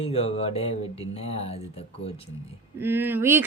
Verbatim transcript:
గొడే పెట్టినా అది తక్కువ వచ్చింది.